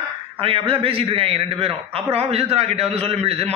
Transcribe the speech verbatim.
அவங்க அப்படி தான் பேசிகிட்டு இருக்காங்க ரெண்டு பேரும். அப்புறம் விசித்ரா கிட்ட வந்து சொல்லும் பொழுது